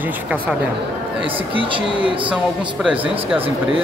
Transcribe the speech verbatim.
A gente ficar sabendo. Esse kit são alguns presentes que as empresas